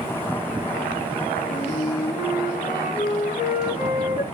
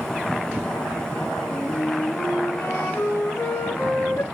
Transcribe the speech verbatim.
(no speech)